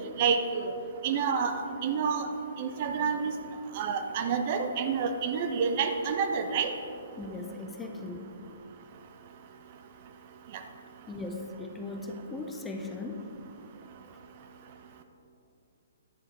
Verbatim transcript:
like uh, in a in a Instagram is uh, another, and uh, in a real life another, right? Yes, exactly. Yeah. Yes, it was a good session.